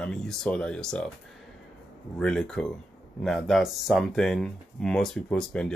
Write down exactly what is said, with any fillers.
I mean, you saw that yourself. Really cool. Now, that's something most people spend